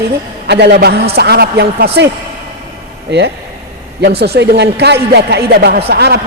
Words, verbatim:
ini adalah bahasa Arab yang fasih, ya, yang sesuai dengan kaidah-kaidah bahasa Arab